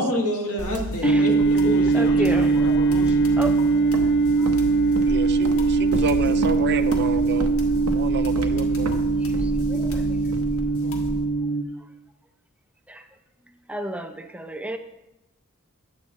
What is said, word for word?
I want to go over there. I stay away from the bullshit. Oh, oh. Yeah, she she was over at some random room though. I don't know what they I love the color. It